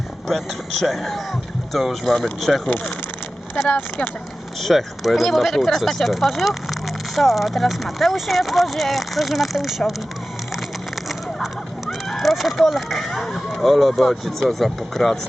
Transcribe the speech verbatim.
Petr Czech. To już mamy Czechów. Teraz Piotrek. Trzech, bo jeden nie, bo Piotrek teraz Maciej otworzył. To teraz Mateusz nie otworzy, otworzy Mateuszowi. Proszę Polak. Olo bodzi, co za pokrac.